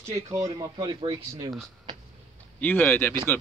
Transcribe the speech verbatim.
J Cole in my Probably Break His News. You heard him, he's gonna